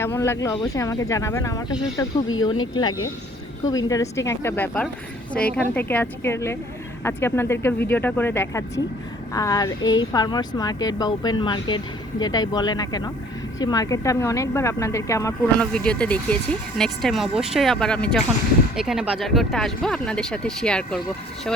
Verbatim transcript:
কেমন লাগলো অবশ্যই আমাকে জানাবেন। আমার কাছে তো খুব ইউনিক লাগে, খুব ইন্টারেস্টিং একটা ব্যাপার। তো এখান থেকে আজকে আজকে আপনাদেরকে ভিডিওটা করে দেখাচ্ছি। আর এই ফার্মার্স মার্কেট বা ওপেন মার্কেট যেটাই বলে না কেন, সেই মার্কেটটা আমি অনেকবার আপনাদেরকে আমার পুরনো ভিডিওতে দেখিয়েছি। নেক্সট টাইম অবশ্যই আবার আমি যখন এখানে বাজার করতে আসবো আপনাদের সাথে শেয়ার করব। সবাই